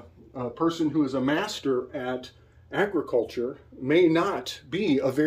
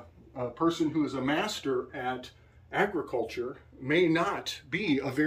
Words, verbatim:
a person who is a master at agriculture may not be a very